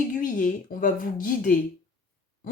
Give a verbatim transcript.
aiguiller, on va vous guider.